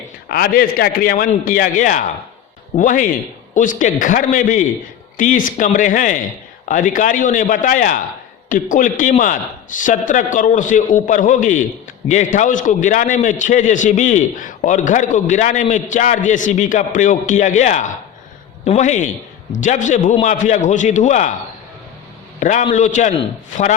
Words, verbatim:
आदेश का क्रियान्वयन किया गया। वहीं उसके घर में भी तीस कमरे हैं। अधिकारियों ने बताया कि कुल कीमत सत्रह करोड़ से ऊपर होगी। गेस्ट हाउस को गिराने में छह जेसीबी और घर को गिराने में चार जेसीबी का प्रयोग किया गया। वहीं जब से भूमाफिया घोषित हुआ, रामलोचन फरार